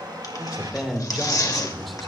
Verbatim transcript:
So Ben Giants.